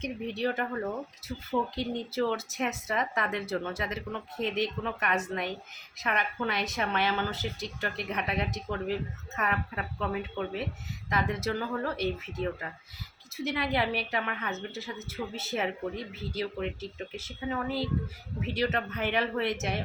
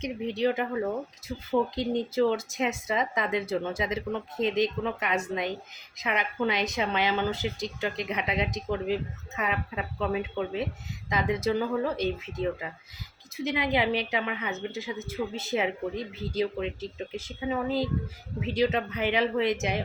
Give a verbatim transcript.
আজকের ভিডিওটা হলো কিছু ফকিন্নি চোর ছেঁচড়া তাদের জন্য, যাদের কোনো খেয়ে দিয়ে কোনো কাজ নাই, সারাক্ষণ আয়সা মায়া মানুষের টিকটকে ঘাটাঘাটি করবে, খারাপ খারাপ কমেন্ট করবে, তাদের জন্য হলো এই ভিডিওটা। কিছুদিন আগে আমি একটা আমার হাজব্যান্ডের সাথে ছবি শেয়ার করি, ভিডিও করি টিকটকে, সেখানে অনেক ভিডিওটা ভাইরাল হয়ে যায়,